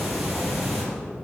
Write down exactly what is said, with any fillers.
(no speech)